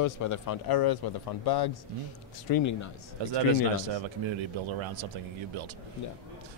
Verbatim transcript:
where they found errors, where they found bugs. Mm-hmm. Extremely nice. That's, Extremely that is nice, nice to have a community built around something you built. Yeah.